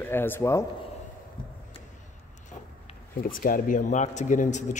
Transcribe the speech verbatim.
as well. I think it's got to be unlocked to get into the